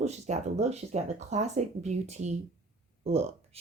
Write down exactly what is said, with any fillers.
She's got the look. She's got the classic beauty look.